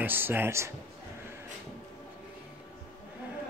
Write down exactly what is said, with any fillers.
set.